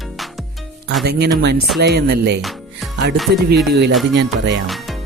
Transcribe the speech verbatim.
അതെങ്ങനെ മനസ്സിലായി എന്നല്ലേ? അടുത്തൊരു വീഡിയോയിൽ അത് ഞാൻ പറയാം.